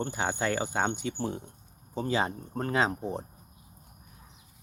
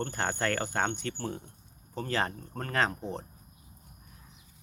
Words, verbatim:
ผมถาใส่เอาสามสิบมือผมหยาดมันงามโพด